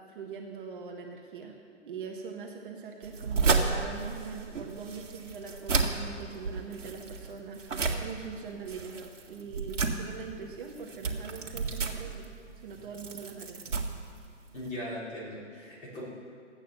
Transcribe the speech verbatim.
fluyendo la energía. Y eso me hace pensar que es como que por cómo funciona la cosa, cómo funciona la mente de las personas, cómo funciona el dinero. Y tiene la intuición porque no es algo que se hace, sino todo el mundo la hace. Ya, entiendo. Es como